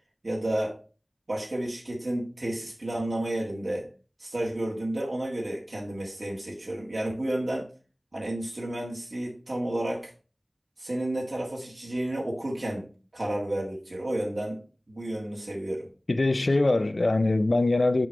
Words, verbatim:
ya da başka bir şirketin tesis planlama yerinde staj gördüğümde ona göre kendi mesleğimi seçiyorum. Yani bu yönden hani endüstri mühendisliği tam olarak senin ne tarafa seçeceğini okurken karar verdirtiyor. O yönden bu yönünü seviyorum. Bir de şey var, yani ben genelde